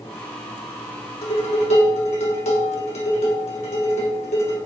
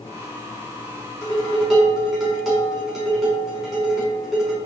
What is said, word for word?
(no speech)